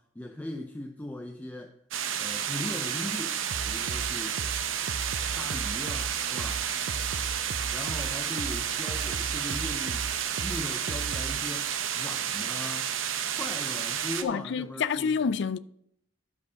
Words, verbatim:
也可以去做一些呃捕猎的工具，比如说去杀鱼啊，是吧？然后还可以教这个业务业务教出来一些碗啊、筷子啊、锅啊，哇，这家居用品